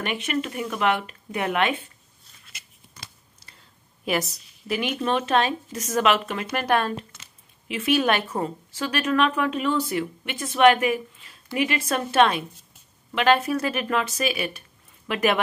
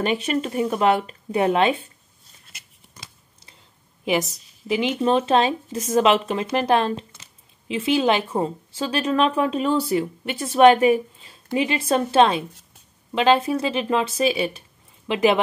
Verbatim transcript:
connection to think about their life. Yes, they need more time. This is about commitment and you feel like home. So they do not want to lose you, which is why they needed some time. But I feel they did not say it. But they are